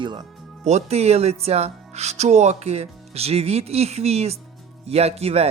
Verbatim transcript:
тіла: потилиця, щоки, живіт і хвіст, як і весь